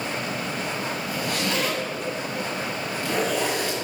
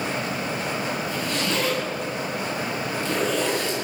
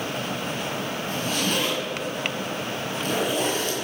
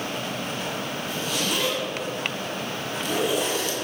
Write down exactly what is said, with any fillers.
(no speech)